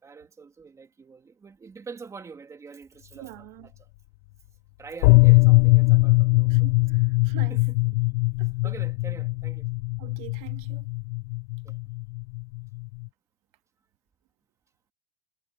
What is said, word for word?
Parents also will like you only, but it depends upon you whether you are interested or not. Yeah. That's all. Try and get something else apart from local. Nice. Okay then, carry on. Thank you. Okay, thank you. Yeah.